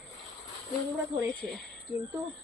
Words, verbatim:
বেগুনটা ধরেছে কিন্তু